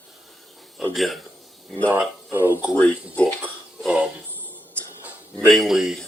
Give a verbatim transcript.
Again, not a great book. Um, mainly